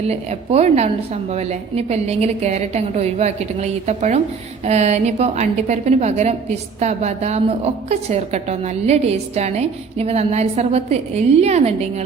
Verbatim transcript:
എപ്പോഴും ഉണ്ടാവുന്ന സംഭവമല്ലേ. ഇനിയിപ്പോൾ അല്ലെങ്കിൽ ക്യാരറ്റ് അങ്ങോട്ട് ഒഴിവാക്കിയിട്ട് നിങ്ങൾ ഈത്തപ്പഴം ഇനിയിപ്പോൾ അണ്ടിപ്പരിപ്പിന് പകരം പിസ്ത ബദാം ഒക്കെ ചേർക്കട്ടോ, നല്ല ടേസ്റ്റാണ്. ഇനിയിപ്പോൾ നന്നാരി സർബത്ത് ഇല്ല എന്നുണ്ടെങ്കിൽ